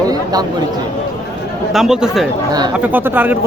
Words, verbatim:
দাম করেছি। দাম বলতেছে? হ্যাঁ। আপনি কত টার্গেট